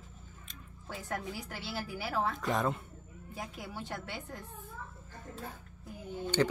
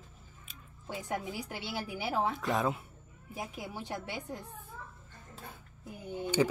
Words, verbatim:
pues administre bien el dinero, ¿va? Claro. Ya que muchas veces... Eh, sí,